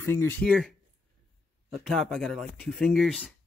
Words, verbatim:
Fingers here. Up top I got it like two fingers.